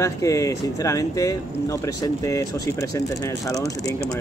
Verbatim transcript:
Es que sinceramente no presentes o sí presentes en el salón se tienen que morir.